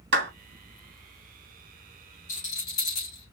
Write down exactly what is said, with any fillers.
(no speech)